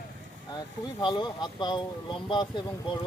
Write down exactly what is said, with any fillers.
খুবই ভালো, হাত পাও লম্বা আছে এবং বড়।